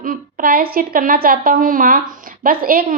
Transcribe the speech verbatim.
प्रायश्चित करना चाहता हूँ माँ, बस एक